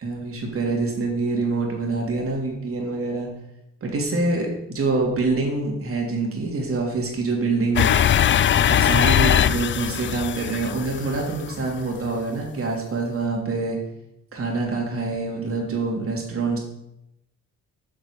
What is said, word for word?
अभी शुक्र है जिसने भी ये रिमोट बना दिया ना, वीपीएन वगैरह। बट इससे जो बिल्डिंग है जिनकी, जैसे ऑफिस की जो बिल्डिंग है, जो घर से काम कर रहे हैं, उन्हें थोड़ा तो नुकसान होता होगा ना कि आसपास वहाँ पे खाना कहाँ खाए, मतलब जो रेस्टोरेंट्स